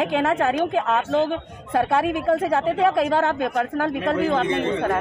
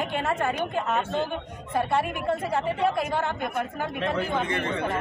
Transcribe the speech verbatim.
मैं कहना चाह रही हूँ कि आप लोग सरकारी व्हीकल से जाते थे या कई बार आप पर्सनल व्हीकल भी आपने यूज करा?